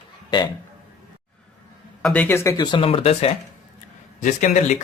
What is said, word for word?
Ten. अब देखिए इसका क्वेश्चन नंबर दस है, जिसके अंदर लिखा